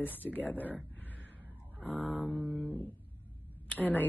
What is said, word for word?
this together. Um, and I